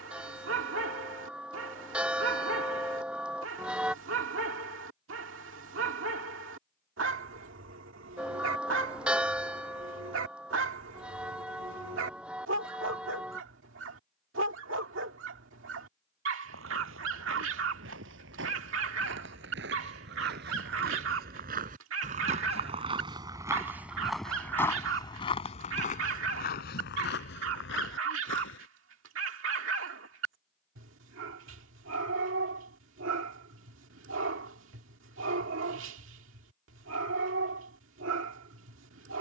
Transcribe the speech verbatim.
(no speech)